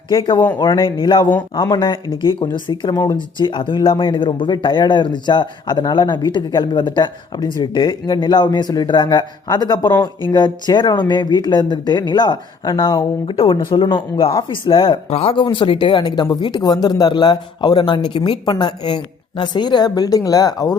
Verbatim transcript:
கேட்கவும் உடனே நிலாவும் ஆமாண்ணே இன்னைக்கு கொஞ்சம் சீக்கிரமாக முடிஞ்சிச்சு, அதுவும் இல்லாமல் எனக்கு ரொம்பவே டயர்டாக இருந்துச்சா, அதனால் நான் வீட்டுக்கு கிளம்பி வந்துட்டேன் அப்படின்னு சொல்லிட்டு இங்கே நிலாவுமே சொல்லிடுறாங்க. அதுக்கப்புறம் இங்கே சேரனுமே வீட்டில் இருந்துக்கிட்டு நிலா நான் உங்ககிட்ட ஒன்று சொல்லணும், உங்கள் ஆஃபீஸில் ராகவன் சொல்லிட்டு அன்றைக்கி நம்ம வீட்டுக்கு வந்திருந்தார்ல, அவரை நான் இன்னைக்கு மீட் பண்ணேன், நான் செய்கிற பில்டிங்கில் அவர்